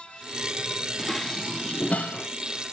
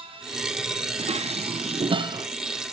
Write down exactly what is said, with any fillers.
(no speech)